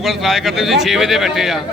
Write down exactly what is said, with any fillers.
try ਕਰਦੇ ਤੁਸੀਂ ਛੇ ਵਜੇ ਬੈਠੇ ਆ